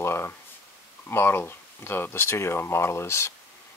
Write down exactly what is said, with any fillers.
uh, model, the, the studio model is